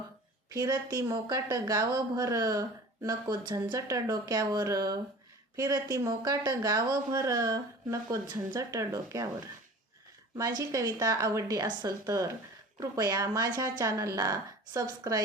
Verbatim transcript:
फिरती मोकाट गावभर नको झंझट डोक्यावर, फिरती मोकाट गावभर नको झंझट डोक्यावर। माझी कविता आवडली असेल तर कृपया माझ्या चॅनलला सबस्क्राईब